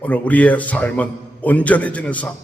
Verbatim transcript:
오늘 우리의 삶은 온전해지는 삶,